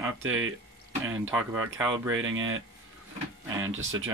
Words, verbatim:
update and talk about calibrating it and just a general